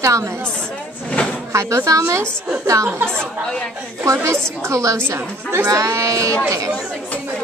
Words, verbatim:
Thalamus. Hypothalamus, thalamus. Corpus callosum, right there.